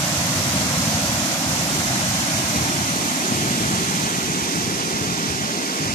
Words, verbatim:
(no speech)